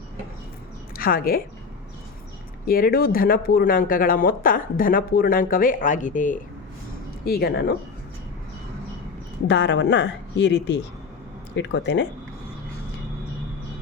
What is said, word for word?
ಹಾಗೆ ಎರಡೂ ಧನಪೂರ್ಣಾಂಕಗಳ ಮೊತ್ತ ಧನಪೂರ್ಣಾಂಕವೇ ಆಗಿದೆ. ಈಗ ನಾನು ದಾರವನ್ನು ಈ ರೀತಿ ಇಟ್ಕೋತೇನೆ.